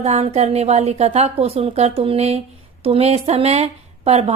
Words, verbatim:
प्रदान करने वाली कथा को सुनकर तुमने तुम्हें समय पर